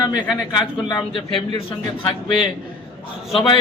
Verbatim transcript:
আমি এখানে কাজ করলাম যে ফ্যামিলির সঙ্গে থাকবে সবাই